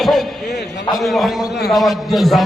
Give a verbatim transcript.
আমি মোহাম্মদকে দাওয়াত দিয়ে